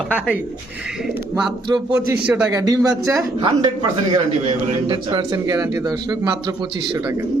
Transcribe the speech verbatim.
ভাই মাত্র পঁচিশশো টাকা ডিম বাচ্চা হান্ড্রেড পার্সেন্ট গ্যারান্টি ভাই হান্ড্রেড পার্সেন্ট গ্যারান্টি দর্শক মাত্র পঁচিশশো টাকা।